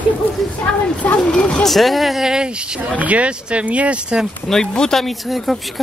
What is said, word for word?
Cześć! Jestem, jestem! No i buta mi całego pśka.